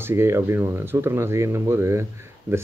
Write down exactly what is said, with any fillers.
நாசிகை அப்படின்னு. சூத்திர நாசிகைன்னும் போது இந்த